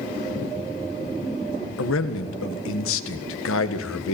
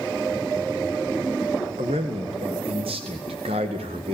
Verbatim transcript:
A remnant of instinct guided her